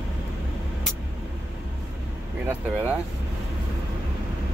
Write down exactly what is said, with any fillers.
Miraste, ¿verdad?